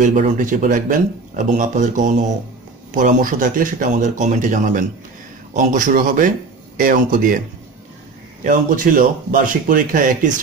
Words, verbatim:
Bell বাটনটি চেপে রাখবেন এবং আপনাদের কোনো পরামর্শ থাকলে সেটা আমাদের কমেন্টে জানাবেন। অঙ্ক শুরু হবে এ অঙ্ক দিয়ে। এ অঙ্ক ছিল বার্ষিক পরীক্ষায় একটি